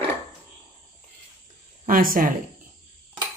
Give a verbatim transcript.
ആശാളി.